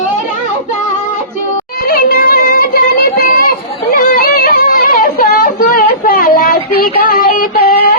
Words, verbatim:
शिकायत